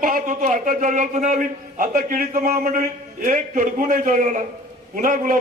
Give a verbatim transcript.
पाहत होतो आता जळगावचं नाव आता केळीचं महामंडळ एक खडकू नाही जळगावला पुन्हा गुलाब